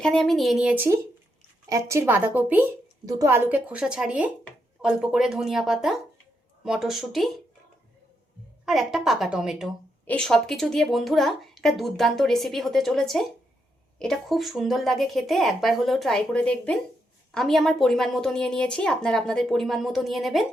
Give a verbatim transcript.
এখানে আমি নিয়ে নিয়েছি এক চির বাঁধাকপি, দুটো আলুকে খোসা ছাড়িয়ে, অল্প করে ধনিয়া পাতা, মটরশুঁটি আর একটা পাকা টমেটো। এই সব কিছু দিয়ে বন্ধুরা একটা দুর্দান্ত রেসিপি হতে চলেছে। এটা খুব সুন্দর লাগে খেতে, একবার হলেও ট্রাই করে দেখবেন। আমি আমার পরিমাণ মতো নিয়ে নিয়েছি, আপনারা আপনাদের পরিমাণ মতো নিয়ে নেবেন।